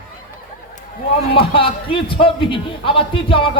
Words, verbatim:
ও মা কি ছবি, আবার তিথি আমার